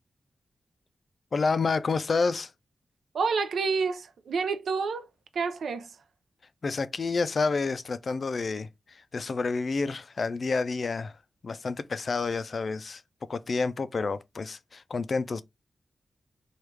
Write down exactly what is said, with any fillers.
Hola, Ama, ¿cómo estás? Hola, Cris. Bien, ¿y tú? ¿Qué haces? Pues aquí ya sabes, tratando de, de sobrevivir al día a día. Bastante pesado, ya sabes. Poco tiempo, pero pues contentos.